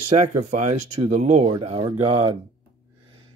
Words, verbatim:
sacrifice to the Lord our God.